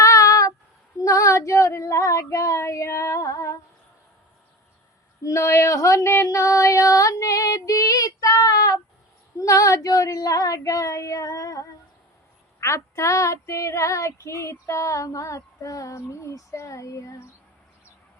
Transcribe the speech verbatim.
নজর লাগায়া নয়নে নয়নে দিতাম নজর লাগায়া আথাতে রাখিতাম আত্মা মিশায়া।